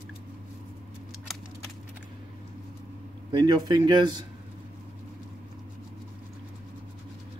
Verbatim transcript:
Bend your fingers.